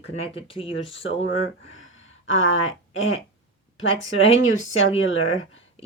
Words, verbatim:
connected to your solar uh, plexus and your cellular